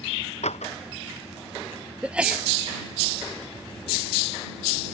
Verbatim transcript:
(no speech)